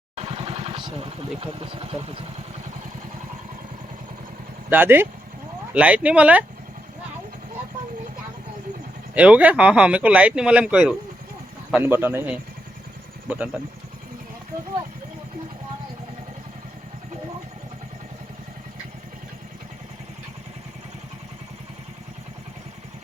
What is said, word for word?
दादी लाइट नहीं મળે એવું કે હા હા મેં કો લાइट नहीं મળે એમ કર્યું પાણી બટન નહીં બટન પાણી